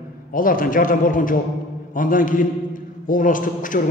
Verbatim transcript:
Алардан жардам болгон жок. Андан кийин областык күч